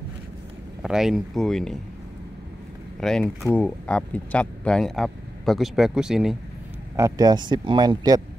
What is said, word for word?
rainbow ini, rainbow api cat banyak, bagus-bagus ini. Ada shipment dead